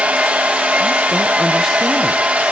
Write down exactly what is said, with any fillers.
I don't understand it.